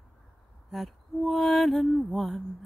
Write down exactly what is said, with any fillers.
at one and one.